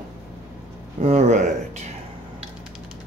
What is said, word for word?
All right.